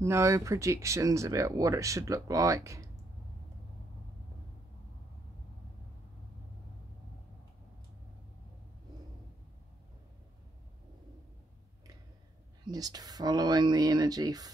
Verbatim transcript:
No projections about what it should look like. Just following the energy